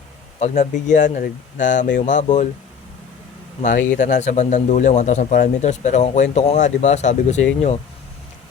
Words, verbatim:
Pag nabigyan na, na may umabol, makikita na sa bandang dulo one thousand five hundred meters. Pero ang kwento ko nga, di ba, sabi ko sa inyo,